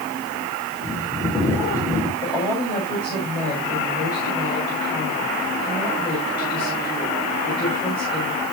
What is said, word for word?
All the efforts of men in the most knowledge of common cannot make to disappear the difference in